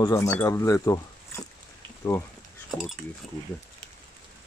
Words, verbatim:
Noża na gardle to, to szkło tu jest, kurde.